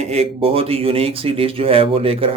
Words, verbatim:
एक बहुत ही यूनिक सी डिश जो है वो लेकर